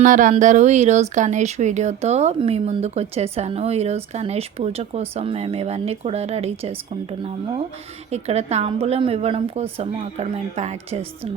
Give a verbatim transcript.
ఉన్నారు అందరూ. ఈరోజు గణేష్ వీడియోతో మీ ముందుకు వచ్చేసాను. ఈరోజు గణేష్ పూజ కోసం మేము ఇవన్నీ కూడా రెడీ చేసుకుంటున్నాము. ఇక్కడ తాంబూలం ఇవ్వడం కోసము అక్కడ మేము ప్యాక్ చేస్తున్నాము.